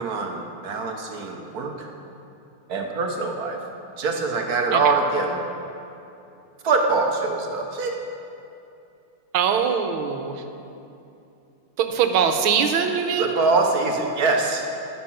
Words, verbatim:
on balancing work and personal life. Just as I got it all Okay. together, football shows up. Oh, Foot football season, you mean? Football season, yes.